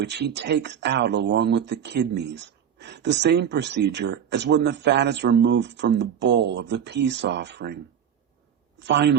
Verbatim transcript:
which he takes out along with the kidneys. The same procedure as when the fat is removed from the bowl of the peace offering. Finally,